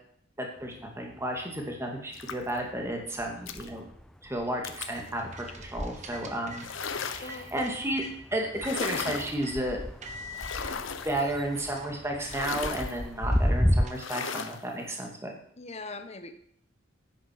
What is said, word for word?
that there's nothing. Well, I should say there's nothing she could do about it, but it's um, you know, to a large extent out of her control. So um, and she, to a certain extent, she's a better in some respects now, and then not better in some respects. I don't know if that makes sense, but Yeah, maybe.